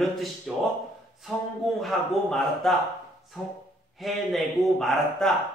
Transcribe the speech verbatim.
이런 뜻이죠. 성공하고 말았다. 성, 해내고 말았다.